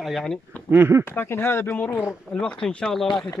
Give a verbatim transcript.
يعني لكن هذا بمرور الوقت ان شاء الله راح